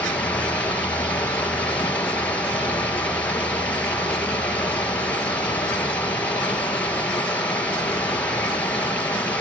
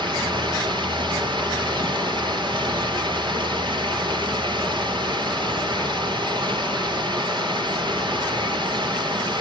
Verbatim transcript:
(no speech)